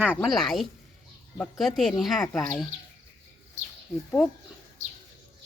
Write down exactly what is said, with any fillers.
หากมันหลายบักเขือเทศนี่หากหลายนี่ปุ๊บ